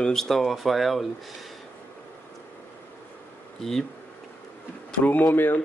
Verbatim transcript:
Onde está o Rafael ali. E pro momento